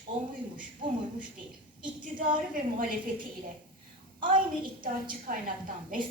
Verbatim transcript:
O muymuş, bu muymuş değil. İktidarı ve muhalefeti ile aynı iddiatçı kaynaktan beslenmek